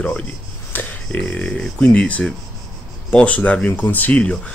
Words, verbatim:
asteroidi. E quindi, se posso darvi un consiglio,